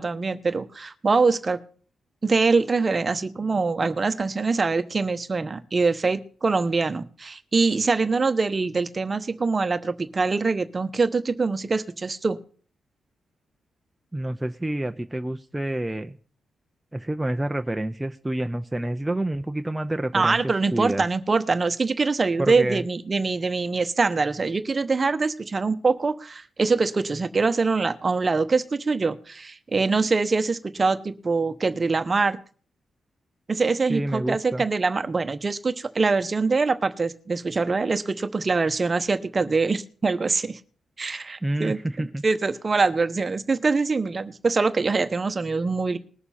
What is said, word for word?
también, pero voy a buscar de él referen- así como algunas canciones a ver qué me suena. Y de Fate colombiano. Y saliéndonos del, del tema así como de la tropical, el reggaetón, ¿qué otro tipo de música escuchas tú? No sé si a ti te guste, es que con esas referencias tuyas, no sé, necesito como un poquito más de Ah, no, pero referencias no importa, no tuyas, importa. No, es que yo quiero salir de, de porque mi, de mi, de mi, mi estándar. O sea, yo quiero dejar de escuchar un poco eso que escucho. O sea, quiero hacerlo a un, la- a un lado. ¿Qué escucho yo? Eh, no sé si has escuchado tipo Kendrick Lamar, ese, ese sí, hip me hop que hace gusta. Kendrick Lamar. Bueno, yo escucho la versión de él, aparte de, de escucharlo a él, escucho pues la versión asiática de él, algo así. Sí, Mm, sí, esas como las versiones, que es casi similar. Pues solo que ellos allá tienen unos sonidos muy